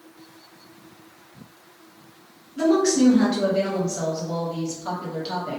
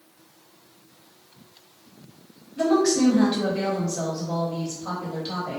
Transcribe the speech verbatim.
The books knew how to avail themselves of all these popular topics.